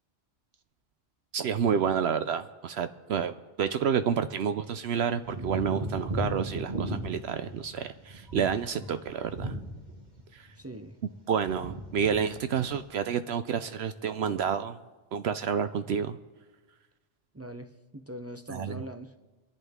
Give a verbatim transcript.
Sí, es muy buena la verdad. O sea, eh, de hecho creo que compartimos gustos similares porque igual me gustan los carros y las cosas militares, no sé, le dan ese toque, la verdad. Sí. Bueno, Miguel, en este caso, fíjate que tengo que ir a hacer este, un mandado. Fue un placer hablar contigo. Dale, entonces nos estamos Dale. hablando.